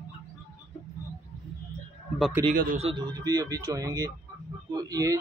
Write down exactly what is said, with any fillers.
बकरी का दोस्तों दूध भी अभी चोएंगे। तो ये